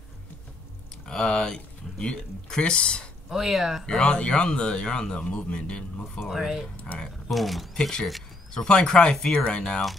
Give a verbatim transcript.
Uh, you, Chris. Oh yeah. You're um, on. You're on the. You're on the movement, dude. Move forward. All right. All right. Boom. Picture. So we're playing Cry of Fear right now.